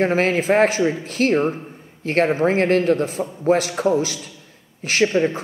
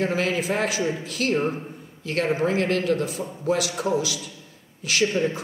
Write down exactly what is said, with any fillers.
You're going to manufacture it here, you got to bring it into the West Coast and ship it across.